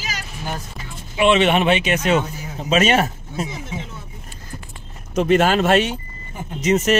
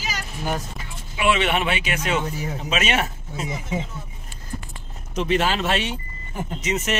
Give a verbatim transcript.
और विधान भाई कैसे हो? बढ़िया। तो विधान भाई जिनसे